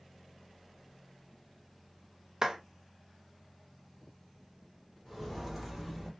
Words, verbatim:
(no speech)